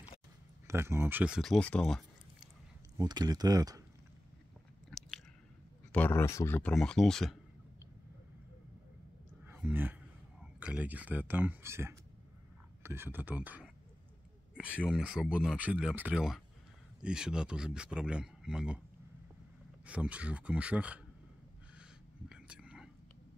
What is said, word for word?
Так, ну вообще светло стало. Утки летают. Пару раз уже промахнулся. У меня коллеги стоят там все. То есть вот это вот все у меня свободно вообще для обстрела. И сюда тоже без проблем могу. Сам сижу в камышах.